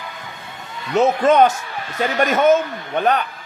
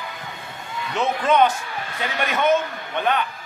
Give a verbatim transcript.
Low cross. Is anybody home? Wala.